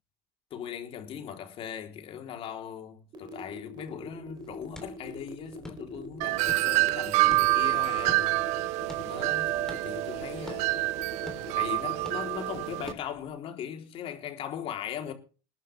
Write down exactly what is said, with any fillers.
Tôi đang trong chuyến ngồi cà phê kiểu lâu lâu tụi tại mấy bữa đó rủ ít ai đi á, xong rồi tụi tôi cũng ra cà phê để làm việc này kia thôi à. Đó xong cái tự nhiên tôi thấy à, tại vì nó nó nó có một cái ban công nữa không, nó kiểu cái ban ban công ở ngoài á,